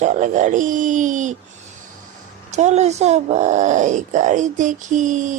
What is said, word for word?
চলো গাড়ি, চলো সবাই গাড়ি দেখি।